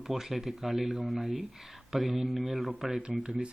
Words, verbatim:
పోస్టులు అయితే ఖాళీలుగా ఉన్నాయి. పదిహేను వేల రూపాయలు అయితే ఉంటుంది.